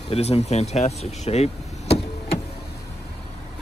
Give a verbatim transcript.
It is in fantastic shape.